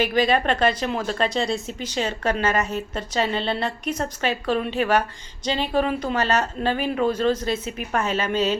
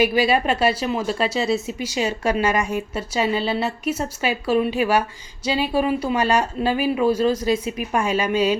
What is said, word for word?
वेगवेगळ्या प्रकारच्या मोदकाच्या recipe share करणार आहेत, तर चॅनलला नक्की सबस्क्राईब करून ठेवा जेणेकरून तुम्हाला नवीन रोज रोज रेसिपी पाहायला मिळेल।